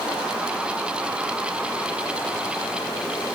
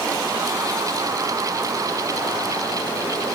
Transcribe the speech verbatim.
(no speech)